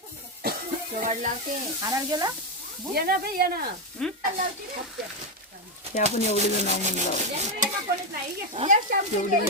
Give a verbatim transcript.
आपण एवढे जण म्हणलं एवढे जण